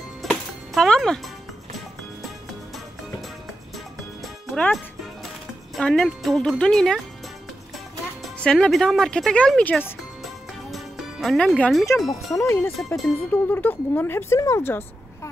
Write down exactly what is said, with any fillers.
Tamam mı? Murat. Annem doldurdun yine. Seninle bir daha markete gelmeyeceğiz. Annem gelmeyeceğim. Baksana yine sepetimizi doldurduk. Bunların hepsini mi alacağız?